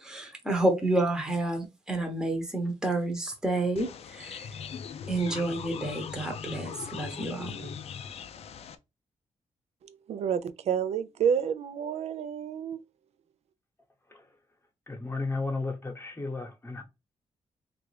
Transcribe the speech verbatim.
I hope you all have an amazing Thursday. Enjoy your day. God bless. Love you all. Brother Kelly, good morning. Good morning. I want to lift up Sheila and